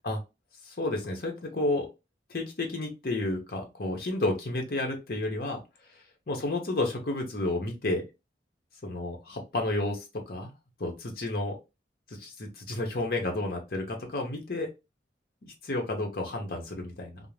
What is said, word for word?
あ、そうですね。そうやってこう、定期的にっていうか、こう頻度を決めてやるっていうよりは、もうその都度植物を見て、その葉っぱの様子とか、あと土の土つ土の表面がどうなってるかとかを見て、必要かどうかを判断するみたいな